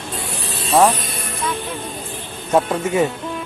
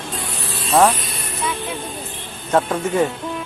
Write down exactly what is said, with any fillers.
হ্যাঁ চারটার দিকে